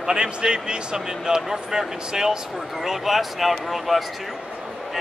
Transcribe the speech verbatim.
My name is Dave Meese. I'm in uh, North American sales for Gorilla Glass, now Gorilla Glass two.